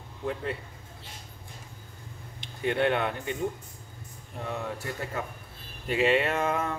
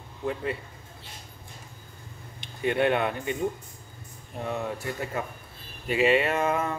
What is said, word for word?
u ét bê. Thì đây là những cái nút uh, trên tay cặp. Thì cái uh,